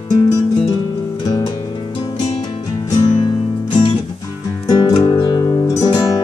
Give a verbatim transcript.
(no speech)